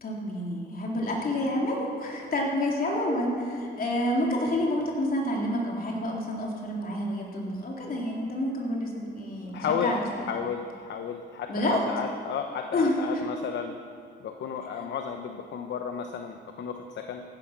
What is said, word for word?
طب يعني يحب الأكل يعني؟ طب ماشي عمومًا آآ ممكن تخلّي مامتك مثلًا تعلّمك أو حاجة بقى مثلًا تقف تتفرّج معاها وهي بتطبخ أو كده يعني، ده ممكن برضه يس يعني يشجّعك حاولت، شوية. حاولت، حاولت، حتى أنا بجد؟ ساعات آه، حتى أنا ساعات مثلًا باكون و معظم البيت باكون برّه مثلًا، باكون واخد سَكَن